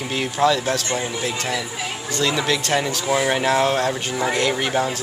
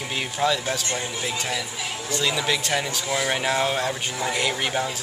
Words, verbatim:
Be probably the best player in the Big Ten. He's leading the Big Ten in scoring right now, averaging like eight rebounds